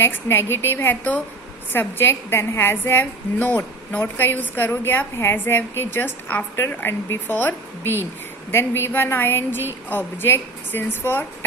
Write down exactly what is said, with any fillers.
Next negative है तो subject then has have note, note का यूज करोगे आप हैज हैव के just after and before been. Then we one I N G object since for